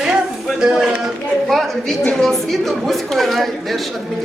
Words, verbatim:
Це відділу освіти Бузької райдержадміністрації.